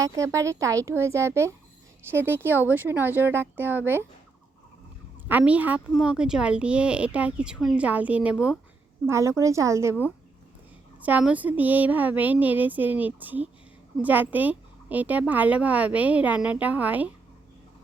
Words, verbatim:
একেবারে টাইট হয়ে যাবে, সেদিকে অবশ্যই নজর রাখতে হবে। আমি হাফ মগ জল দিয়ে এটা কিছুক্ষণ জাল দিয়ে নেব, ভালো করে জাল দেব। চামচ দিয়ে এইভাবে নেড়ে চেড়ে নিচ্ছি যাতে এটা ভালোভাবে রান্নাটা হয়।